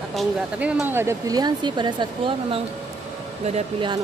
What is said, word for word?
atau enggak. Tapi memang nggak ada pilihan sih pada saat keluar, memang nggak ada pilihan